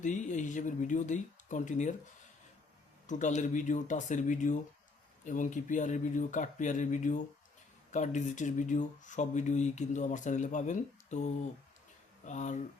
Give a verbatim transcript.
দিই, এই হিসেবের ভিডিও দিই কন্টিনিউয়ার, টোটালের ভিডিও, টাচের ভিডিও এবং কি পেয়ারের ভিডিও, কার্ড পেয়ারের ভিডিও, কার্ড ডিজিটের ভিডিও, সব ভিডিওই কিন্তু আমার চ্যানেলে পাবেন। তো আর